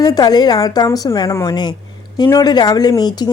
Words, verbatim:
തലയിൽ ആൾതാമസം വേണം മോനെ. നിന്നോട് രാവിലെ മീറ്റിംഗ്